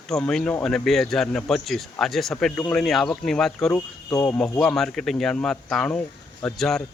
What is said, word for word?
તો મહિનો અને બે હજાર ને પચીસ આજે સફેદ ડુંગળીની આવકની વાત કરું તો મહુવા માર્કેટિંગ યાર્ડમાં ત્રાણું હજાર